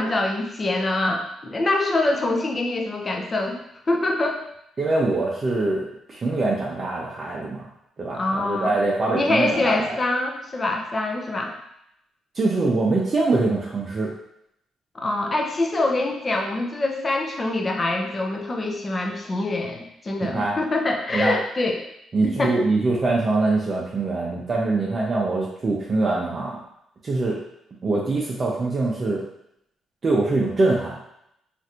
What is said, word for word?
很早以前了，那时候的重庆给你有什么感受？因为我是平原长大的孩子嘛，对吧？哦、我是在这华北。你很喜欢三是吧？三是吧？就是我没见过这种城市。哦，哎，其实我跟你讲，我们住在山城里的孩子，我们特别喜欢平原，真的。对。你住你住山城，那你喜欢平原，但是你看像我住平原啊，就是我第一次到重庆是，对我是一种震撼。